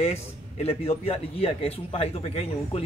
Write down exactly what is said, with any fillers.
Es el Lepidoptera ligia, que es un pajarito pequeño, un colibrí.